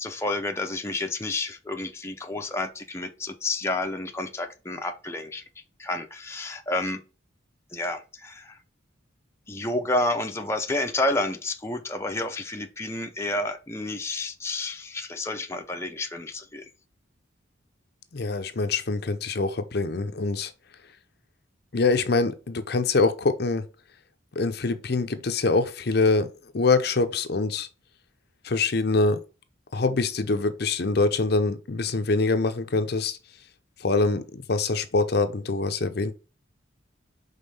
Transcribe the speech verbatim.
zur Folge, dass ich mich jetzt nicht irgendwie großartig mit sozialen Kontakten ablenken kann. Ähm, ja, Yoga und sowas wäre in Thailand gut, aber hier auf den Philippinen eher nicht. Vielleicht soll ich mal überlegen, schwimmen zu gehen. Ja, ich meine, Schwimmen könnte dich auch ablenken. Und ja, ich meine, du kannst ja auch gucken, in Philippinen gibt es ja auch viele Workshops und verschiedene Hobbys, die du wirklich in Deutschland dann ein bisschen weniger machen könntest. Vor allem Wassersportarten, du hast ja erwähnt,